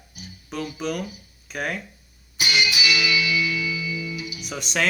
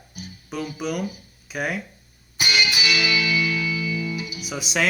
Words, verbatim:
Boom, boom, okay? So same.